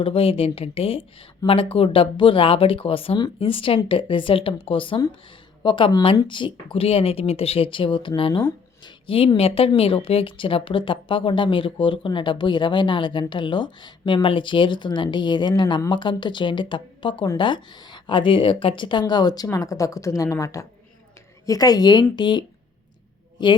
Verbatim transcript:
చూడబోయేది ఏంటంటే మనకు డబ్బు రాబడి కోసం ఇన్స్టెంట్ రిజల్ట్ కోసం ఒక మంచి గురి అనేది మీతో షేర్ చేయబోతున్నాను. ఈ మెథడ్ మీరు ఉపయోగించినప్పుడు తప్పకుండా మీరు కోరుకున్న డబ్బు ఇరవై నాలుగు గంటల్లో మిమ్మల్ని చేరుతుందండి. ఏదైనా నమ్మకంతో చేయండి, తప్పకుండా అది ఖచ్చితంగా వచ్చి మనకు దక్కుతుందన్నమాట. ఇక ఏంటి ఏ